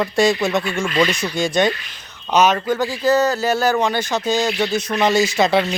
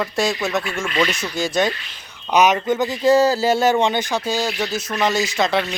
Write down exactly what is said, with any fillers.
করতে কোয়েল পাখিগুলো বডি শুকিয়ে যায়। আর কোয়েল পাখিকে লেয়ার লেয়ার ওয়ানের সাথে যদি সোনালি স্টার্টার